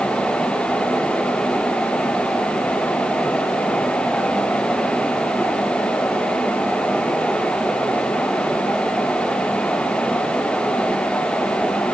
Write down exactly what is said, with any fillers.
(no speech)